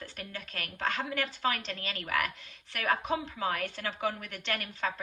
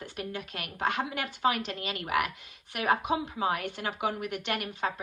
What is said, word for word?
that's been looking, but I haven't been able to find any anywhere. So I've compromised and I've gone with a denim fabric